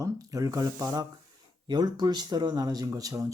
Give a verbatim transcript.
열갈바락 열불 시대로 나눠진 것처럼